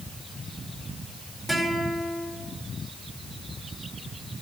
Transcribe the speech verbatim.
(no speech)